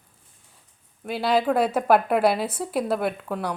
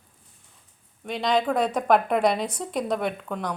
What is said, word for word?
వినాయకుడు అయితే పట్టాడనేసి కింద పెట్టుకున్నాము.